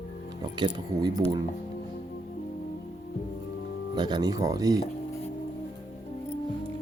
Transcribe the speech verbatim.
ล็อกเก็ตพระครูวิบูลย์รายการนี้ขอที่